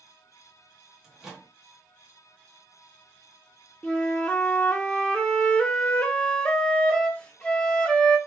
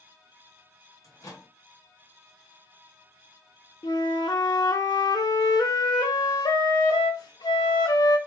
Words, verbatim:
(no speech)